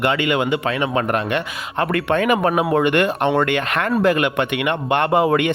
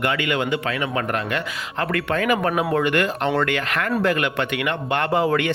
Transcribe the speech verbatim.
காடியில் வந்து பயணம் பண்ணுறாங்க. அப்படி பயணம் பண்ணும் பொழுது அவங்களுடைய ஹேண்ட்பேக்கில் பார்த்தீங்கன்னா பாபாவுடைய